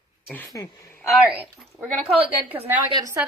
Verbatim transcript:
Alright, we're gonna call it good because now I gotta set